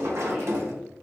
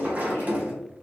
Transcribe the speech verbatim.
(no speech)